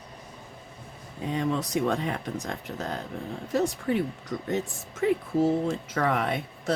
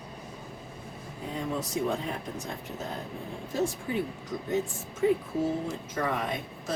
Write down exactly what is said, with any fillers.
And we'll see what happens after that. Uh, it feels pretty, it's pretty cool and dry, but